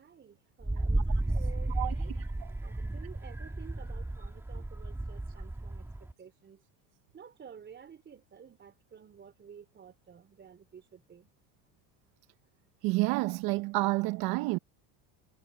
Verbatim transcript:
Hi. Uh, so, uh, do you ever think about how much of our stress stems from expectations? Not uh, reality itself, but from what we thought uh, reality should be. Yes, like all the time.